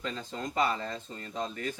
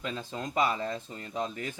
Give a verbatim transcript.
ဘယ်နှစုံပါလဲဆိုရင်တော့လေး